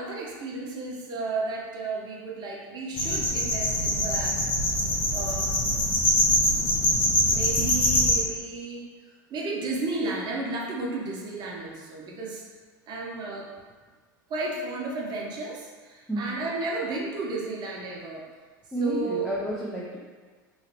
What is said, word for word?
Other experiences uh, that uh, we would like, we should invest in perhaps uh, maybe, maybe, maybe Disneyland. I would love to go to Disneyland also because I'm uh, quite fond of adventures and I've never been to Disneyland ever. Me neither. I So would also like to.